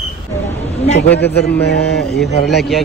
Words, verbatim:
तो कहते इधर मैं ये सारा लेके आ